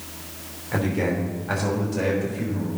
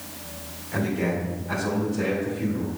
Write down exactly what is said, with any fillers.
And again, as on the day of the funeral,